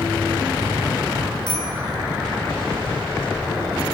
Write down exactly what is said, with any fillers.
(no speech)